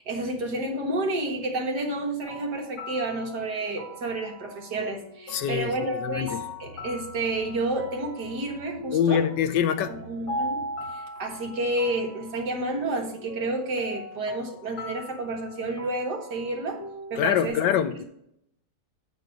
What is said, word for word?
esas situaciones comunes y que también tengamos esa misma perspectiva, ¿no? sobre, sobre las profesiones. Sí, pero bueno, pues este, yo tengo que irme justo. Uy, tienes que irme acá. Así que me están llamando, así que creo que podemos mantener esta conversación luego, seguirla. Me claro, claro. Eso.